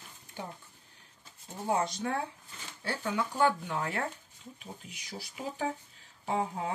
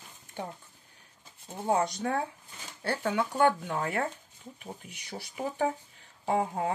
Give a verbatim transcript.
Так, влажная. Это накладная. Тут вот еще что-то. Ага.